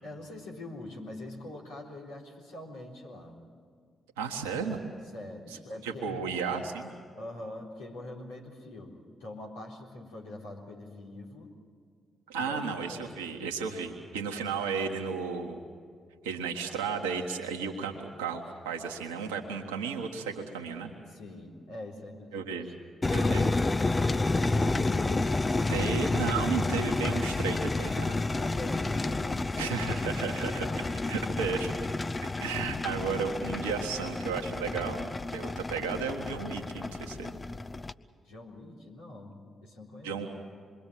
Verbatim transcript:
É, não sei se você viu o último, mas eles colocaram ele artificialmente lá. Ah, sério? Sério. É porque Tipo, ele o I A, morreu. assim? Aham, porque ele morreu no meio do filme. Então uma parte do filme foi gravado com ele vivo. E a Ah, não, esse eu outra. vi, esse eu vi. E no final é ele no. Ele na estrada, ele, aí o, cam- o carro faz assim, né? Um vai para um caminho, o outro segue outro caminho, né? Sim, é isso aí Eu mesmo. vi. E, não, não teve bem nos trailers. Ah, teve? Teve. Agora um filme de ação que eu acho legal, tem outra pegada, é o John Wick, não sei se é John Wick? Não, esse eu não conheço. John